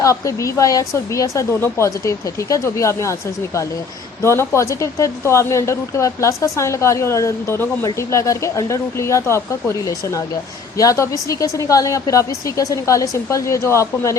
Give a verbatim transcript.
आपके B Y x और B x Y दोनों पॉजिटिव थे, ठीक है, जो भी आपने आंसर्स निकाले हैं दोनों पॉजिटिव थे, तो आपने अंडर रूट के बाद प्लस का साइन लगा रही और दोनों को मल्टीप्लाई करके अंडर रूट लिया तो आपका कोरिलेशन आ गया। या तो आप इस तरीके से निकालें या फिर आप इस तरीके से निकालें, सिंपल ये जो आपको मैंने